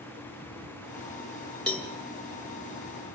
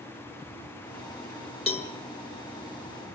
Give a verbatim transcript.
(no speech)